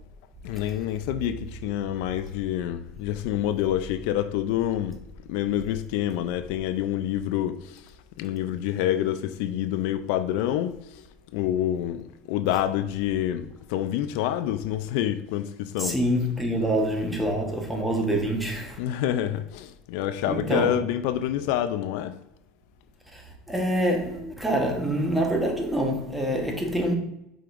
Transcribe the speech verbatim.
Nem, nem sabia que tinha mais de, de assim, um modelo. Achei que era todo o mesmo esquema, né? Tem ali um livro, um livro de regras a ser seguido meio padrão. O, o dado de... São vinte lados? Não sei quantos que são. Sim, tem o dado de vinte lados, o famoso D vinte. Eu achava então, que era bem padronizado, não é? É, cara, na verdade não. É, é que tem um